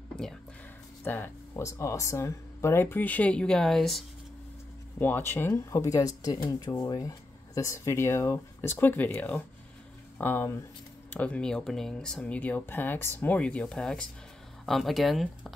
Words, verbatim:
yeah, that was awesome. But I appreciate you guys watching. Hope you guys did enjoy this video, this quick video um, of me opening some Yu-Gi-Oh packs, more Yu-Gi-Oh packs. Um, again,